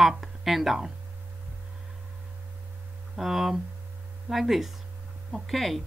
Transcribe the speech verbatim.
up and down, um, like this. Okay,